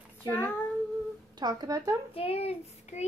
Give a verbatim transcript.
Do you want to talk about them? There's green.